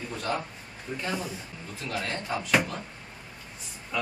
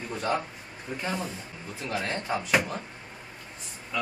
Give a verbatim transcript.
이거 자 그렇게 하는 겁니다. 무튼간에 다음 질문.